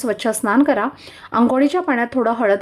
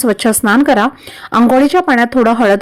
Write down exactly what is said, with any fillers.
स्वच्छ स्नान करा. अंघोळीच्या पाण्यात थोडं हळद